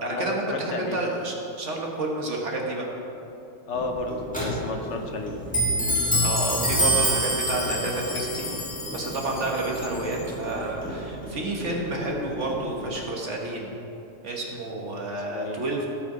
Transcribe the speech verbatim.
بعد كده ممكن تحب انت تقريبا. ش- شارلوك هولمز والحاجات دي بقى. اه برضه بس ما اتفرجتش عليه. اه في برضه الحاجات بتاعت اجاثا كريستي، بس طبعا ده اغلبيتها روايات. ف- في فيلم حلو برضه فشخ بس قديم، اسمه آه، اتناشر